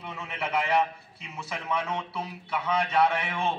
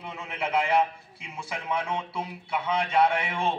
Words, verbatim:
उन्होंने लगाया कि मुसलमानों तुम कहां जा रहे हो।